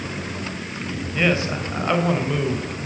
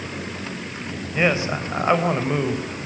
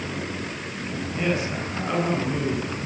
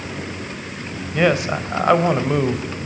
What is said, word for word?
Yes, I, I want to move.